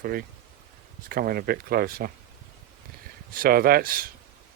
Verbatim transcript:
It's coming a bit closer. So that's